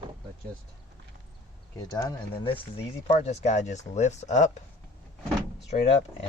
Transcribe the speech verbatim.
but just get it done. And then this is the easy part. This guy just lifts up, straight up, and